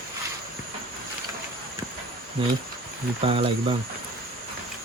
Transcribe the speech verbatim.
ไหนมีปลาอะไรกันบ้าง